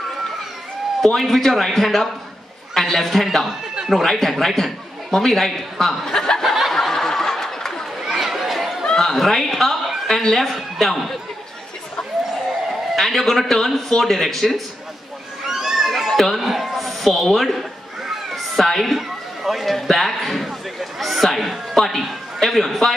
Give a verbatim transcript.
Point with your right hand up and left hand down. No, right hand, right hand. Mummy, right. Ah. Ah, right up and left down. And you're going to turn four directions. Turn forward, side, back, side. Party. Everyone, five.